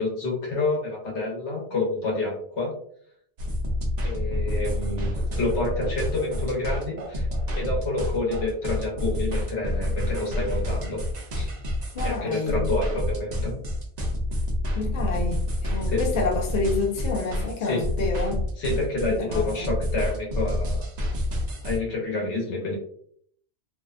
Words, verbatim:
Lo zucchero nella padella con un po' di acqua, ehm, lo porti a centoventuno gradi e dopo lo coli dentro agli albumi mentre mentre lo stai montando. E anche dentro al Dai. tuorlo ovviamente. Dai, eh, Sì. questa è la pastorizzazione, sai che non lo Sì. sapevo? Sì, perché dai tipo uno Però shock termico a ai microrganismi, quindi